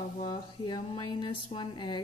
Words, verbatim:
power here minus one x